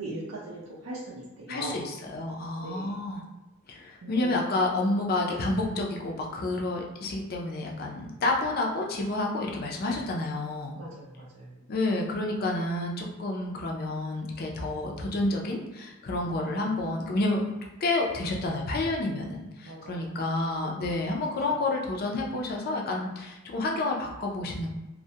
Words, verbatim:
그 일까지도 할 수는 할 수 있대요. 있어요. 네. 아. 왜냐면 음. 아까 업무가 이렇게 반복적이고 막 그러시기 때문에 약간 따분하고 지루하고 이렇게 말씀하셨잖아요. 맞아요, 맞아요. 예. 그러니까는 쪼끔 그러면 이렇게 더 도전적인 그런 거를 한번 그 왜냐면 꽤 되셨잖아요, 팔 년이면은. 맞아요. 그러니까 네 한번 그런 거를 도전해 보셔서 약간 좀 환경을 바꿔 보시는